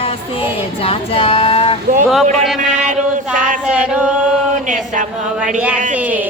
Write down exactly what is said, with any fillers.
ગોકુળ મારું સાસરું ને સમવડિયા છે